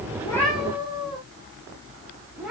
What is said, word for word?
(no speech)